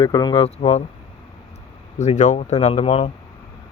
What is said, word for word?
ਕਰੂੰਗਾ। ਉਸ ਤੋਂ ਬਾਅਦ ਤੁਸੀਂ ਜਾਓ ਤੇ ਆਨੰਦ ਮਾਣੋ।